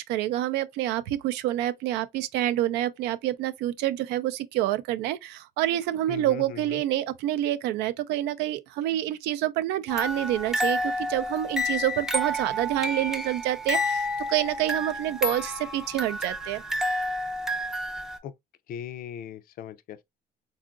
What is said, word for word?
करेगा, हमें अपने आप ही खुश होना है, अपने आप ही स्टैंड होना है, अपने आप ही अपना फ्यूचर जो है वो सिक्योर करना है। और ये सब हमें हुँ, हुँ, लोगों हुँ, के हुँ। लिए नहीं, अपने लिए करना है। तो कहीं न कहीं हमें ये इन चीज़ों पर ना ध्यान नहीं देना चाहिए, क्योंकि जब हम इन चीज़ों पर बहुत ज़्यादा ध्यान लेने लग जाते हैं, तो कहीं न कहीं हम अपने गोल्स से पीछे हट जाते हैं। ओके, समझ गया।